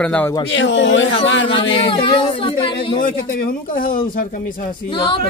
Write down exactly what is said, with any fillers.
prendado igual. Viejo, esa barba, viejo. No, es que este viejo nunca ha dejado de usar camisas así. No,